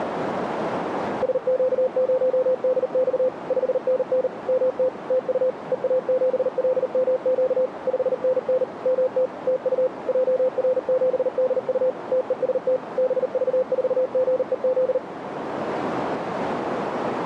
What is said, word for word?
(no speech)